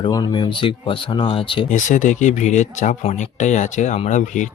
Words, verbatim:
দারুণ মিউজিক বসানো আছে। এসে দেখি ভিড়ের চাপ অনেকটাই আছে। আমরা ভিড়